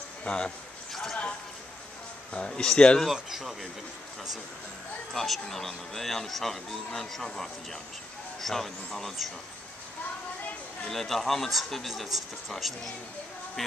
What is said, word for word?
Hə. Hə, istəyərdin? O vaxt uşaq idim, qasır, Daşqın olanda da, yəni uşaq idim, mən uşaq vaxtı gəlmişim. Uşaq idim, balaca uşaq. Elə də hamı çıxdı, biz də çıxdıq, qaçdıq.